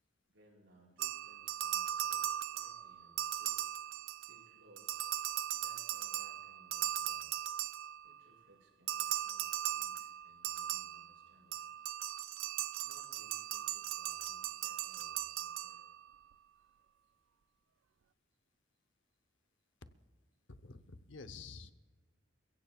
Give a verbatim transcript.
When uh, two friends can sit quietly and still feel close, that's a rare kind of bond. It reflects emotional ease and genuine understanding. Not many friendships uh, reach that level of comfort. Yes,